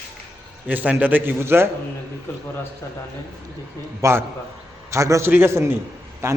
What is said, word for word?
এই সাইনটাতে কি বোঝায়? বিকল্প রাস্তা ডানে দিকে বাঘ। খাগড়াছড়ি গেছেন নি?